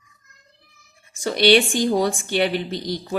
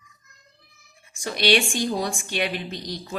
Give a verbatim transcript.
So A C whole square will be equal